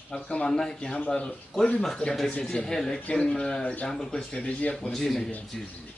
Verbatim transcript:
आपका मानना है कि यहाँ पर कोई भी कैपेसिटी है लेकिन यहाँ पर कोई स्ट्रेटेजी या पॉलिसी नहीं है? जी जी